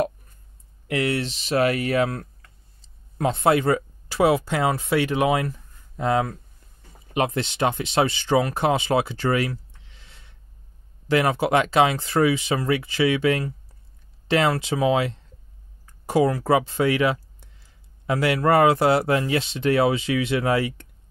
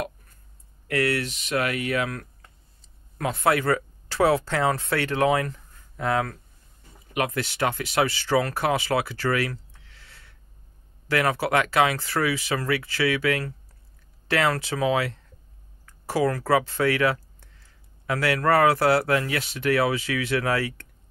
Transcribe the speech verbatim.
is a um, my favourite twelve pound feeder line. Um, love this stuff, it's so strong, cast like a dream. Then I've got that going through some rig tubing down to my Coram grub feeder, and then rather than yesterday I was using a